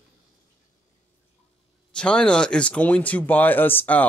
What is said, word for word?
China is going to buy us out.